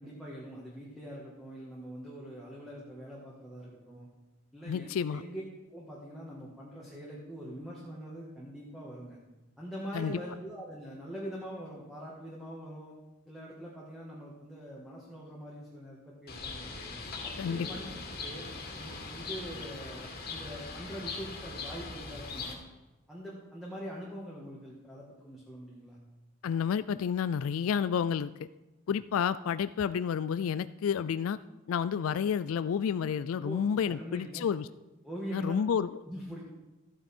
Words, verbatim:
கண்டிப்பா எழும். அது வீட்லயா இருக்கட்டும், இல்ல நம்ம வந்து ஒரு அலுவலகத்துல வேலை பார்க்கிறதா இருக்கட்டும், இல்ல எங் நிச்சயமா. எங்கேயும் பார்த்தீங்கன்னா, நம்ம பண்ற செயலுக்கு ஒரு விமர்சனங்கிறது கண்டிப்பா வருங்க. அந்த மாரி கண்டிப்பா. வரும்போது அது ந நல்ல விதமாவும் வரும், பாராட்டு விதமாவும் வரும். சில இடத்துல பார்த்தீங்கன்னா, நம்மளுக்கு வந்து மனசு நோகுற மாரியும் சில நேரத்துல பேசுவாங்க. அப்படி கண்டிப்பா. பண்ணும்போது, நமக்கு வந்து இந்த பண்ற விஷயத்துக்கு அது வாய்ப்பு கிடைக்குமா? அந்த அந்த மாரி அனுபவங்கள் உங்களுக்கு இருக்கா? அத பத்தி கொஞ்சம் சொல்ல முடியுங்களா? அந்த மாரி பார்த்தீங்கன்னா, நெறைய அனுபவங்கள் இருக்கு. குறிப்பா படைப்பு அப்படின்னு வரும்போது, எனக்கு அப்படின்னா, நான் வந்து வரையறதுல, ஓவியம் வரையறதுல ஓ! ரொம்ப எனக்கு பிடிச்ச அருமைங்க. ஒரு விஷயம். அ ஓவியம்னா ரொம்ப ஒரு கொஞ்சம் புடிக்கும்.